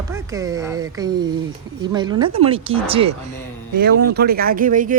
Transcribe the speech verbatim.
કે કંઈ ઈમાયલું ને તો મળી કીજે એ હું થોડીક આઘી વહી ગઈ